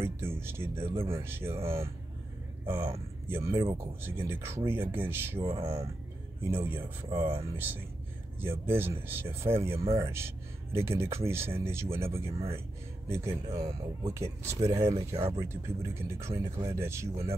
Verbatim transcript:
breakthroughs, your deliverance, your um um your miracles. You can decree against your um you know your uh, let me see your business, your family, your marriage. They can decree saying that you will never get married. They can um a wicked spirit of Haman can operate through people. They can decree and declare that you will never